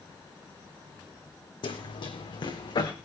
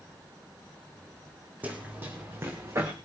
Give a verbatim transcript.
(no speech)